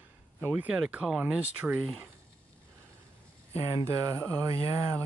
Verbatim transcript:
Now we got a call on this tree, and uh, oh yeah, look